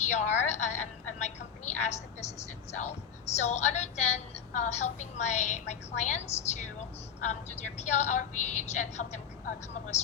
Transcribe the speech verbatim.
P R and, and my company as the business itself. So other than uh, helping my, my clients to um, do their P R outreach and help them uh, come up with